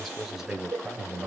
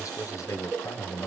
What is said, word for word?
They will